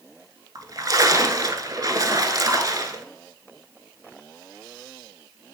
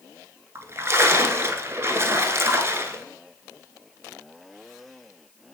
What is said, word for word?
(no speech)